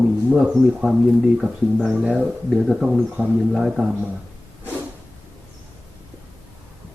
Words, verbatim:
เมื่อมีความยินดีกับสิ่งใดแล้วเดี๋ยวจะต้องมีความยินร้ายตามมา